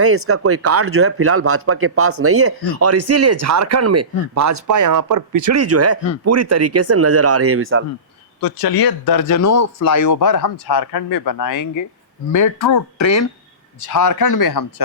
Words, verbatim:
इसका कोई कार्ड जो है फिलहाल भाजपा के पास नहीं है और इसीलिए झारखंड में भाजपा यहाँ पर पिछड़ी जो है पूरी तरीके से नजर आ रही है विशाल। तो चलिए, दर्जनों फ्लाईओवर हम झारखंड में बनाएंगे, मेट्रो ट्रेन झारखंड में हम